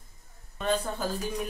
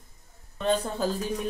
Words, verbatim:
थोड़ा सा हल्दी मिला